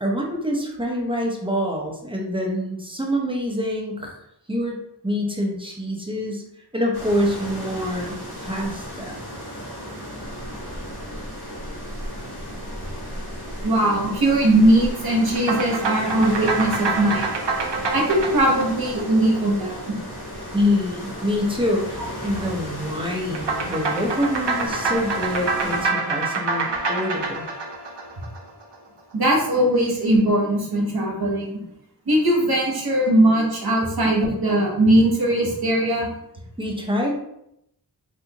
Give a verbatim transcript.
I want these fried rice balls and then some amazing cured meats and cheeses, and of course, more pasta. Wow, cured meats and cheeses are a weakness of mine. I could probably live on them. Mm, me too. And the wine, the local wine is so good and surprisingly affordable. That's always a bonus when traveling. Did you venture much outside of the main tourist area? We tried